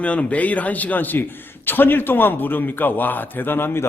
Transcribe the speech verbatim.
매일 한 시간씩 천일 동안 부릅니까? 와, 대단합니다.